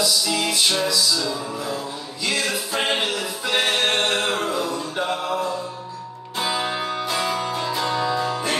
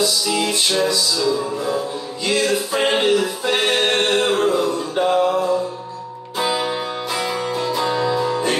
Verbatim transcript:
Steve Trestle, you're the friend of the Pharaoh dog.